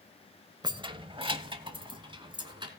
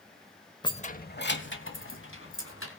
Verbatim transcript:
(no speech)